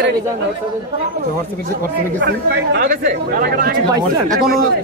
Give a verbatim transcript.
হোয়াটসঅ্যাপে হোয়াটসঅ্যাপে গেছি এখনো